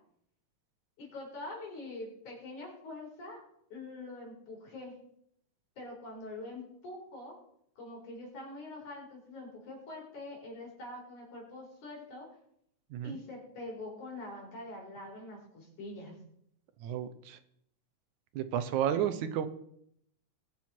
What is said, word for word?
Y con toda mi pequeña fuerza lo empujé, pero cuando lo empujo, como que yo estaba muy enojada, entonces lo empujé fuerte, él estaba con el cuerpo suelto y Ujú. se pegó con la banca de al lado en las costillas. Ouch. ¿Le pasó algo? Sí, como...